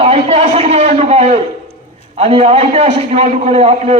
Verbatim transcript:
ऐतिहासिक निवडणूक आहे आणि या ऐतिहासिक निवडणुकीकडे आपले